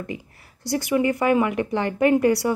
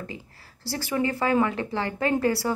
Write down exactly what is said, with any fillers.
forty. So six twenty-five multiplied by, in place of